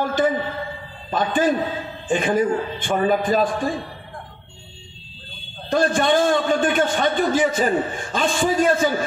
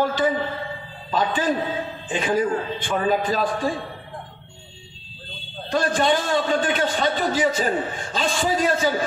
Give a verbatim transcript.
বলতেন পারতেন এখানে শরণার্থী আসতে? তাহলে যারা আপনাদেরকে সাহায্য দিয়েছেন, আশ্রয় দিয়েছেন,